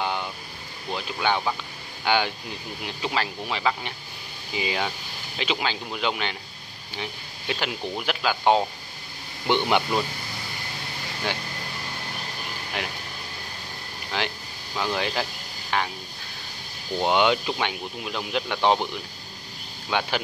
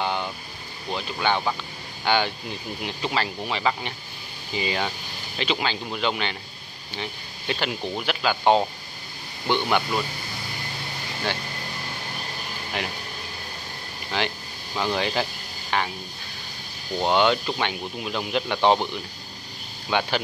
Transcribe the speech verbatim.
uh, của trúc Lào Bắc, à, trúc mành của ngoài Bắc nhé. Thì uh, cái trúc mành của mùa rông này này, đấy, cái thân củ rất là to, bự mập luôn. Đây, đây này, đấy, mọi người thấy hàng của trúc mành của tung mùa rông rất là to bự này. Và thân